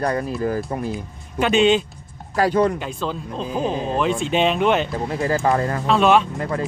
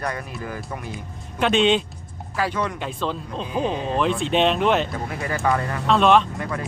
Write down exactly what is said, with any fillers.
ได้ก็นี่เลยต้องมีก็ดีไก่ชนไก่ซนโอ้โหสีแดงด้วยแต่ผมไม่เคยได้ปลาเลยนะเอาเหรอไม่ค่อยได้